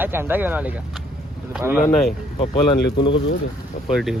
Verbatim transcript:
कांदा घेऊन आले का? तुला नाही, पप्पाला आणले. तू नको पिऊ दे, पप्पा टी